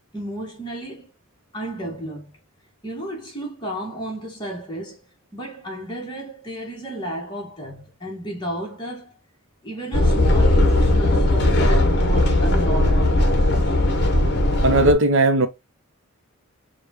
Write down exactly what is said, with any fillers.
emotionally undeveloped. You know, it's look calm on the surface, but under it there is a lack of depth, and without depth, even a small emotional surge can hold a lot of damage. Another thing I have no-